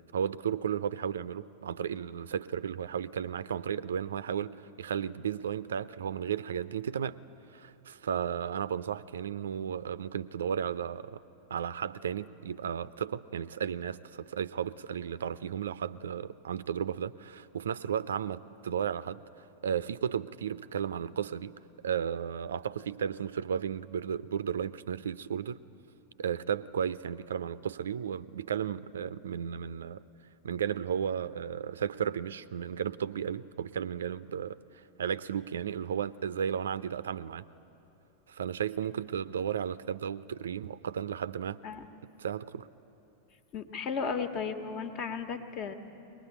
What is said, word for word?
فهو الدكتور كل اللي هو بيحاول يعمله عن طريق السايكوثيرابي اللي هو يحاول يتكلم معاكي، وعن طريق الادويه ان هو يحاول يخلي البيز لاين بتاعك اللي هو من غير الحاجات دي انت تمام. فانا بنصحك يعني انه ممكن تدوري على على حد تاني يبقى ثقه، يعني تسالي الناس، تسالي اصحابك، تسالي اللي تعرفيهم لو حد عنده تجربه في ده، وفي نفس الوقت عما تدوري على حد في كتب كتير بتتكلم عن القصه دي. اعتقد في كتاب اسمه Surviving Borderline Personality Disorder، كتاب كويس يعني بيتكلم عن القصه دي، وبيتكلم من من من جانب اللي هو سايكوثيرابي، مش من جانب طبي قوي، هو بيتكلم من جانب علاج سلوكي، يعني اللي هو ازاي لو انا عندي ده اتعامل معاه. فانا شايفه ممكن تدوري على الكتاب ده وتقريه مؤقتا لحد ما تساعد دكتور. حلو قوي. طيب هو انت عندك